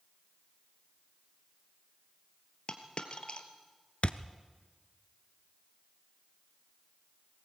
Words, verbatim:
(no speech)